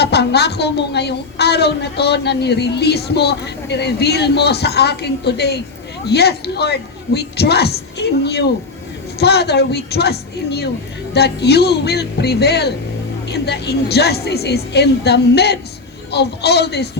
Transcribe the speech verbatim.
Pangako mo ngayong araw na to na ni-release mo, ni-reveal mo sa akin today. Yes, Lord, we trust in you. Father, we trust in you that you will prevail in the injustices in the midst of all this